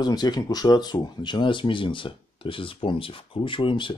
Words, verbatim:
Используем технику шиатсу, начиная с мизинца. То есть, если помните, вкручиваемся